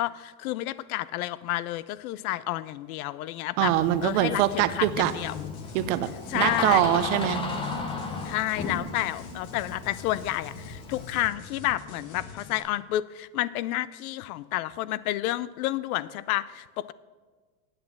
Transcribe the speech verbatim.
ก็คือไม่ได้ประกาศอะไรออกมาเลยก็คือสายออนอย่างเดียวอะไรเงี้ยอ๋อมันก็เหมือนโฟกัสอยู่กับอยู่กับแบบหน้าจอใช่ไหมใช่แล้วแต่แล้วแต่เวลาแต่ส่วนใหญ่อะทุกครั้งที่แบบเหมือนแบบพอไซออนปุ๊บมันเป็นหน้าที่ของแต่ละคนมันเป็นเรื่องเรื่องด่วนใช่ปะปก